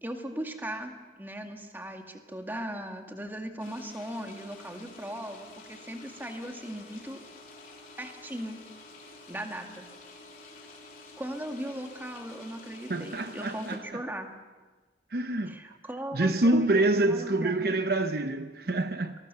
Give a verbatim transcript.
eu fui buscar, né, no site toda, todas as informações de local de prova, porque sempre saiu assim, muito pertinho da data. Quando eu vi o local, eu não acreditei, eu faltei chorar. De surpresa descobriu que era em Brasília.